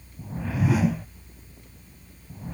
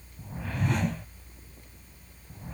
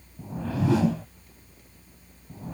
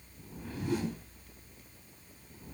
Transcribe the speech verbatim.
(no speech)